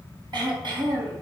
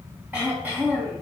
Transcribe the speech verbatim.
(no speech)